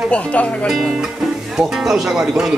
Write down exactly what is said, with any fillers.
Portal Jaguaribano. Portal Jaguaribano.